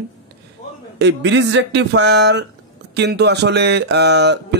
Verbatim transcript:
এই bridge rectifier কিন্তু আসলে